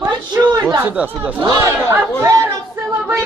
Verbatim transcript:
Почуй нас! Вот сюда, сюда, сюда. А вчора в силовий